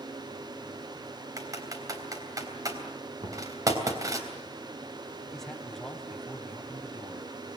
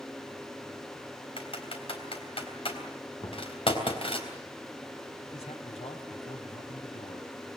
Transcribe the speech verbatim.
This happens often before the